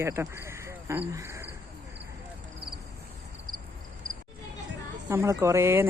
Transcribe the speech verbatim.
കേട്ടോ. നമ്മൾ കുറേ